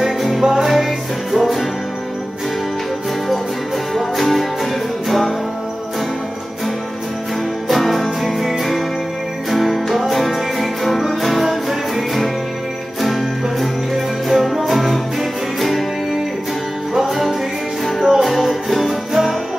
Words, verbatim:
bicycle,